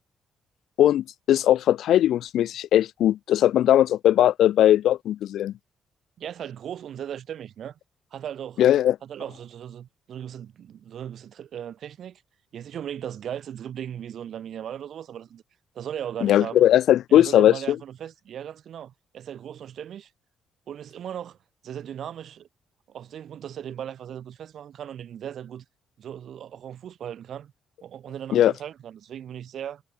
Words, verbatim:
und ist auch verteidigungsmäßig echt gut. Das hat man damals auch bei, ba äh, bei Dortmund gesehen. Ja, ist halt groß und sehr, sehr stimmig, ne? Hat halt auch, ja, ja. Hat halt auch so, so, so, so eine gewisse, so eine gewisse äh, Technik. Jetzt nicht unbedingt das geilste Dribbling wie so ein Lamine Yamal oder sowas, aber das, das soll er auch gar nicht ja, haben. Ja, aber er ist halt größer, weißt du? Fest, ja, ganz genau. Er ist halt groß und stämmig und ist immer noch sehr, sehr dynamisch, aus dem Grund, dass er den Ball einfach sehr, sehr gut festmachen kann und den sehr, sehr gut so, so auch am Fuß behalten kann und, und den dann auch ja. halten kann. Deswegen bin ich sehr